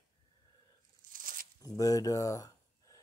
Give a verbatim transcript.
But uh,